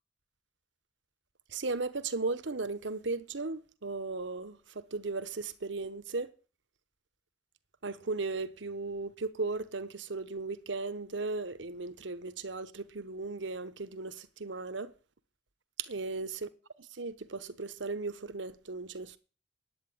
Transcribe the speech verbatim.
Sì, a me piace molto andare in campeggio, ho fatto diverse esperienze, alcune più, più corte, anche solo di un weekend, e mentre invece altre più lunghe, anche di una settimana. E se vuoi, sì, ti posso prestare il mio fornetto, non ce ne so.